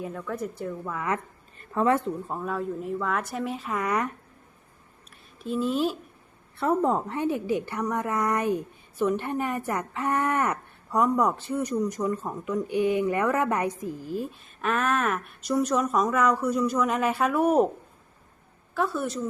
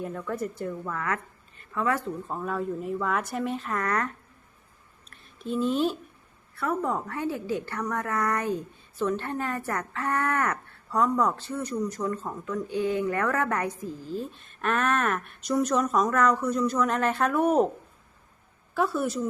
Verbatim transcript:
เราก็จะเจอวัดเพราะว่าศูนย์ของเราอยู่ในวัดใช่ไหมคะทีนี้เขาบอกให้เด็กๆทำอะไรสนทนาจากภาพพร้อมบอกชื่อชุมชนของตนเองแล้วระบายสีอ่าชุมชนของเราคือชุมชนอะไรคะลูกก็คือชุม